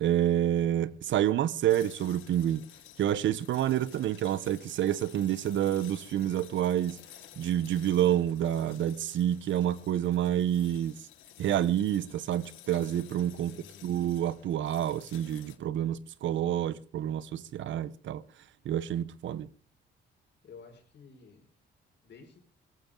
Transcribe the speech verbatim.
é, saiu uma série sobre o Pinguim, que eu achei super maneira também, que é uma série que segue essa tendência da- dos filmes atuais de, de vilão da, da D C, que é uma coisa mais realista, sabe? Tipo, trazer para um contexto atual, assim, de, de problemas psicológicos, problemas sociais e tal. Eu achei muito foda. Eu acho que desde